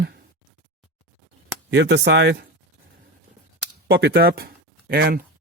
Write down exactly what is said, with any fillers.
Here's the side. Pop it up and